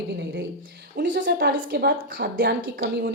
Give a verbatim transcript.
भी नहीं रही। उन्नीस सौ सैंतालीस के बाद खाद्यान्न की कमी होने